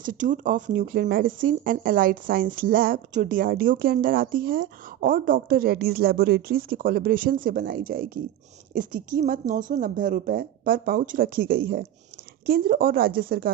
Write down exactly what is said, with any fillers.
Institute of nuclear medicine and allied science lab जो D R D O के under आती है और डॉक्टर रेड्डीज़ लेबोरेटरीज़ के कोलैबोरेशन से बनाई जाएगी। इसकी कीमत नौ सौ नब्बे रुपये पर पाउच रखी गई है। केंद्र और राज्य सरकार